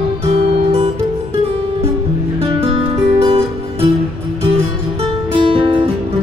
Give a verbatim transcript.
(no speech)